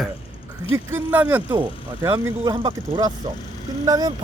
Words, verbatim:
그게 끝나면 또 대한민국을 한 바퀴 돌았어. 끝나면